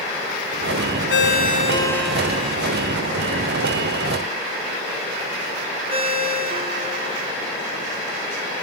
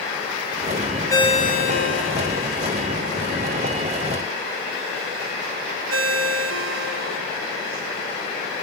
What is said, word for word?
(no speech)